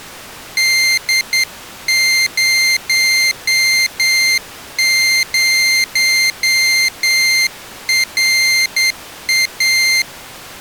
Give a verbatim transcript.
(no speech)